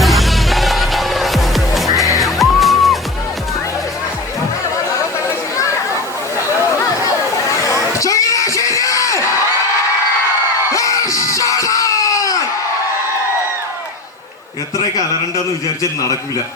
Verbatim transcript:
എത്രയൊക്കെ അലറണ്ടെന്ന് വിചാരിച്ചാൽ നടക്കില്ല.